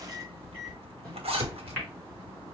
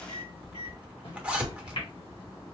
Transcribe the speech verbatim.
(no speech)